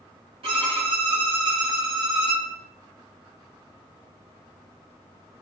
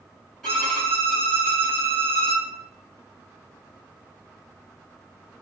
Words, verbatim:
(no speech)